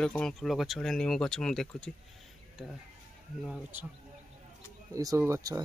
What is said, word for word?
कौन फूल गछ न्यू गछ मुझे देखुची नुआ गछ ये सब गछ